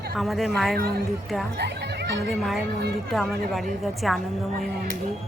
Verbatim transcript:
আমাদের মায়ের মন্দিরটা আমাদের মায়ের মন্দিরটা আমাদের বাড়ির কাছে আনন্দময়ী মন্দির।